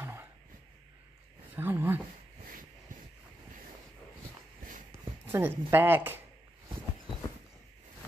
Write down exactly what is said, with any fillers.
Found one. Found one. It's in its back.